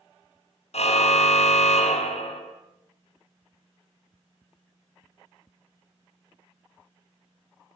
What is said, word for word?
(no speech)